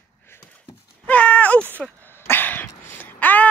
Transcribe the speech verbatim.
Ah, ouf. Ah.